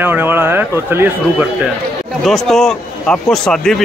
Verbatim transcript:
होने वाला है, तो चलिए शुरू करते हैं। दोस्तों आपको शादी